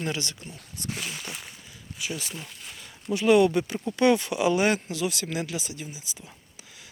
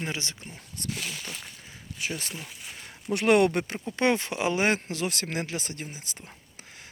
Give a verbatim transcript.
не ризикнув, скажімо так, чесно. Можливо, би прикупив, але зовсім не для садівництва.